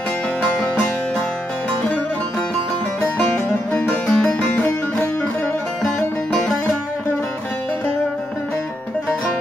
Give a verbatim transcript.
(no speech)